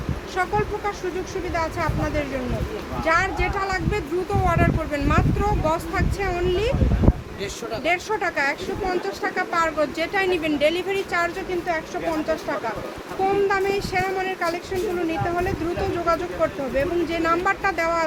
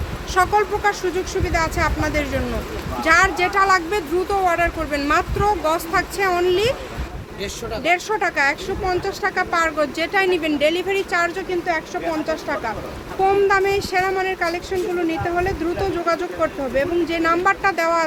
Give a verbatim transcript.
সকল প্রকার সুযোগ সুবিধা আছে আপনাদের জন্য। যার যেটা লাগবে দ্রুত অর্ডার করবেন। মাত্র গজ থাকছে অনলি দেড়শো টাকা, একশো পঞ্চাশ টাকা পার গজ। যেটাই নেবেন ডেলিভারি চার্জও কিন্তু একশো পঞ্চাশ টাকা। কম দামে সেরা মানের কালেকশনগুলো নিতে হলে দ্রুত যোগাযোগ করতে হবে এবং যে নাম্বারটা দেওয়া